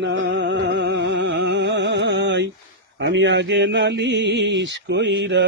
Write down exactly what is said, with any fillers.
নাই আমি আগে নালিশ কইরা